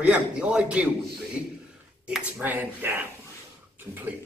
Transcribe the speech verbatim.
preempt. The ideal would be it's man down completely.